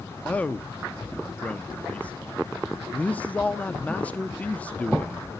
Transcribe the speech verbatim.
Oh, groaned the priest, this is all that Master Thief's doing.